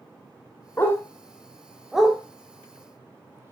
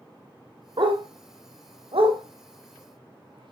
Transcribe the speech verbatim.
(no speech)